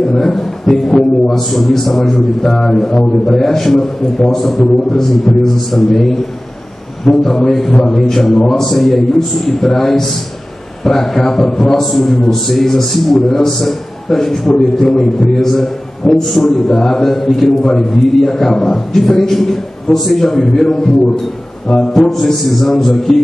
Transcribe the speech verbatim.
Né? Tem como acionista majoritária a Odebrecht, mas composta por outras empresas também, de um tamanho equivalente à nossa, e é isso que traz para cá, para próximo de vocês, a segurança da gente poder ter uma empresa consolidada e que não vai vir e acabar. Diferente do que vocês já viveram por uh, todos esses anos aqui,